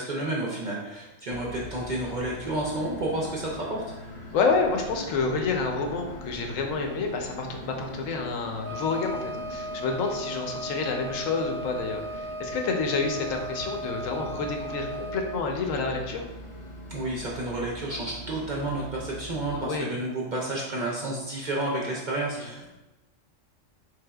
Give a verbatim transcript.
C'est le même au final. Tu aimerais peut-être tenter une relecture en ce moment pour voir ce que ça te rapporte? Ouais, ouais, moi je pense que relire un roman que j'ai vraiment aimé, bah, ça m'apport- m'apporterait un nouveau regard en fait. Je me demande si je ressentirais la même chose ou pas d'ailleurs. Est-ce que tu as déjà eu cette impression de vraiment redécouvrir complètement un livre à la relecture? Oui, certaines relectures changent totalement notre perception, hein, Ah parce que de ouais. nouveaux passages prennent un sens différent avec l'expérience.